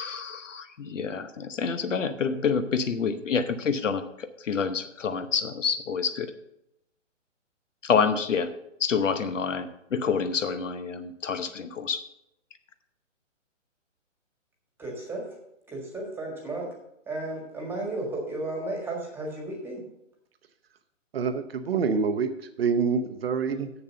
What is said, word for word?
Yeah, I think that's, yeah, that's about it. Bit of, bit of a bitty week. But yeah, completed on a few loans for clients, so that was always good. Oh, and yeah, still writing my recording. Sorry, my um, title splitting course. Good stuff. Good stuff. Thanks, Mark. Um, Emmanuel, hope you're well, mate. How's how's your week been? Uh, good morning. My week's been very